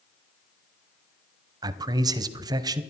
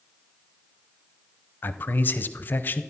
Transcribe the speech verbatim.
I praise his perfection